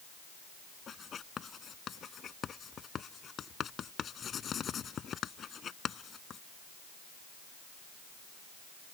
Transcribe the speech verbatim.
(no speech)